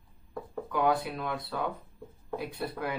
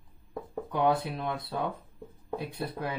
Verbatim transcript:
cos inverse of x square